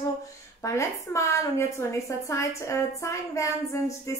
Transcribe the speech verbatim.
beim letzten Mal und jetzt so in nächster Zeit äh, zeigen werden, sind